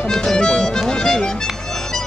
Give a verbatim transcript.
Estamos